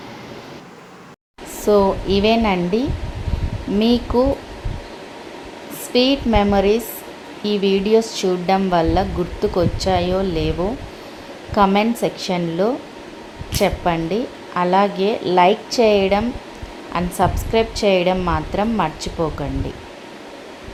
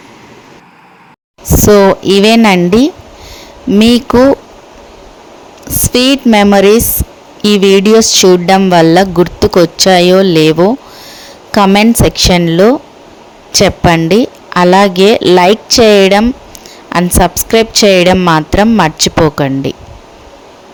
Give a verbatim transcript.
So ఇవేనండి మీకు sweet memories ఈ వీడియోస్ చూడడం వల్ల గుర్తుకొచ్చాయో లేవో కమెంట్ సెక్షన్లో చెప్పండి. అలాగే లైక్ చేయడం అండ్ సబ్స్క్రైబ్ చేయడం మాత్రం మర్చిపోకండి.